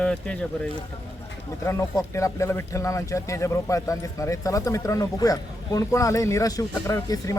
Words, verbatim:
तेजाबरोबर आहे. मित्रांनो कॉकटेल आपल्याला विठ्ठल नानांच्या तेजाबरोबर पळताना दिसणार आहे. चला तर मित्रांनो बघूया कोण कोण आले निराश शिव तक्रार केसरी